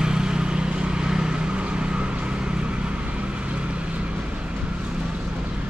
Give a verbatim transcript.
(no speech)